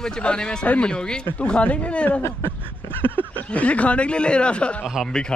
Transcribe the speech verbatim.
बचपाने में आसानी होगी। तू खाने के लिए ले रहा था? ये खाने के लिए ले रहा था? हम भी